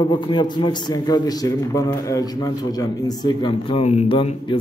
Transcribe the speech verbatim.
Bakım yaptırmak isteyen kardeşlerim bana Ercüment Hocam Instagram kanalından yazın.